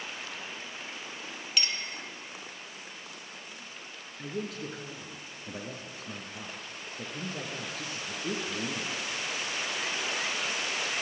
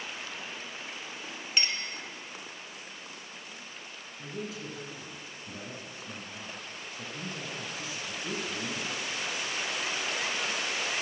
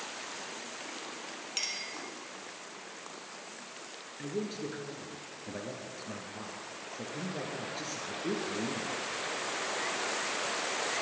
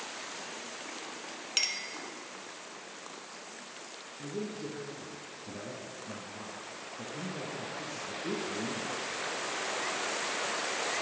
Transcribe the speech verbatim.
Adalah semangat sehingga partisipasi